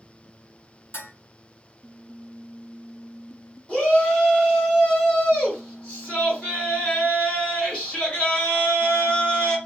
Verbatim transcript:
Selfish sugar!